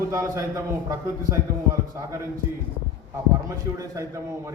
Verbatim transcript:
భూతాలు సైతము ప్రకృతి సైతము వాళ్ళకు సహకరించి ఆ పరమశివుడే సైతము మరి